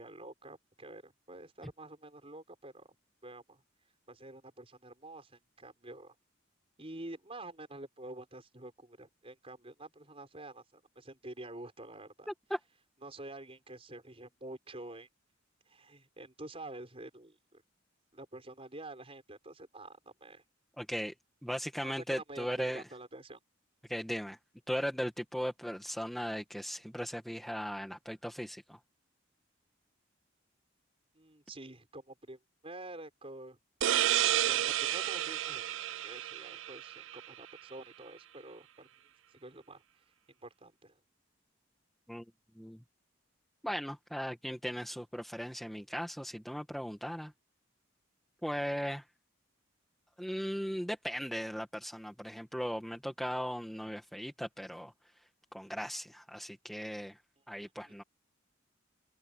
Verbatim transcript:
loca, que a ver, puede estar más o menos loca, pero veamos, va a ser una persona hermosa, en cambio, y más o menos le puedo aguantar su locura. En cambio, una persona fea, no sé, no me sentiría a gusto, la verdad. No soy alguien que se fije mucho en, en tú sabes, el- la personalidad de la gente, entonces nada, no me, Ok, creo que básicamente no me tú llama eres, tanto la atención. ok, dime, tú eres del tipo de persona de que siempre se fija en aspecto físico. Mm, sí, como primer, co- como primer conocimiento, de hecho, ya después en cómo es la persona y todo eso, pero para mí el físico es lo más importante. Mm, Bueno, cada quien tiene sus preferencias. En mi caso, si tú me preguntaras, pues mm, depende de la persona. Por ejemplo, me he tocado novia feíta, pero con gracia. Así que ahí pues no.